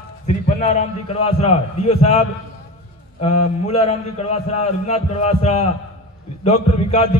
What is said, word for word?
श्री पन्नाराम जी Kadwasara, do साहब मूलाराम जी Kadwasara, Raghunath Kadwasara, doctor विकास जी